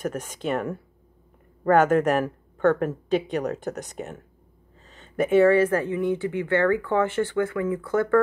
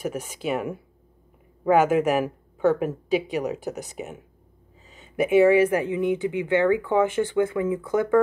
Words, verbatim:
to the skin rather than perpendicular to the skin. The areas that you need to be very cautious with when you clipper